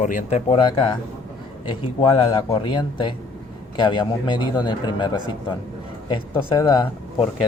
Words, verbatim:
corriente por acá es igual a la corriente que habíamos medido en el primer resistor. Esto se da porque